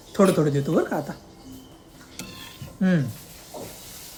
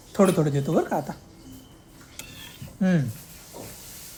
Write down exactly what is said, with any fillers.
थोडं थोडं देतो बरं का आता.